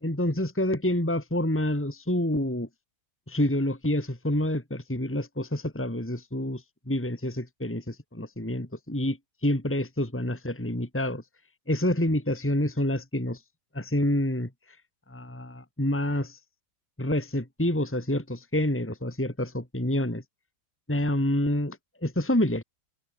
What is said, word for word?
Entonces cada quien va a formar su, su ideología, su forma de percibir las cosas a través de sus vivencias, experiencias y conocimientos. Y siempre estos van a ser limitados. Esas limitaciones son las que nos hacen ah, más receptivos a ciertos géneros o a ciertas opiniones. Em, ¿estás familiar?